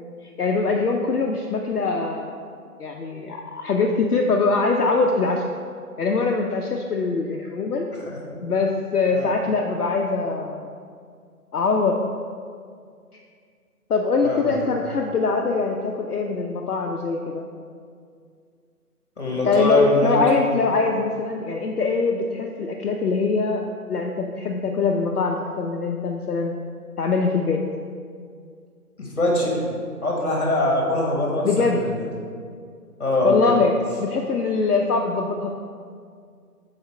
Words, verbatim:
يعني بابقى اليوم كلّه مش واكلة يعني حاجات كتير، فبابقى عايزة أعوّض في العشا، يعني هو أنا ما باتعشّاش في ال يعني عمومًا، بس ساعات لأ، بابقى عايزة أعوّض. طَب قُل لي كده أنت بتحب العادة يعني تاكل إيه من المطاعم وزي كده؟ يعني لو المطاعم لو عايز لو عايز مثلًا يعني أنت إيه بتحب في الأكلات اللي هي لأ، أنت بتحب تاكلها بالمطاعم أكتر من أنت مثلًا تعملها في البيت؟ الفرايد تشيكن أكتر حاجة آكلها برّه أحسن من بجد؟ البيت. آه بجد. والله! بتحس إن ال صعب تضبّطها؟